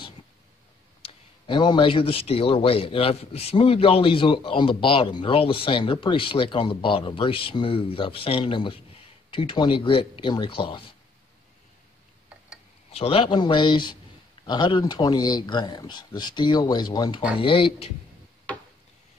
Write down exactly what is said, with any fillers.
And we'll measure the steel or weigh it. And I've smoothed all these on the bottom. They're all the same. They're pretty slick on the bottom, very smooth. I've sanded them with two twenty grit emery cloth. So that one weighs one hundred twenty-eight grams. The steel weighs one twenty-eight.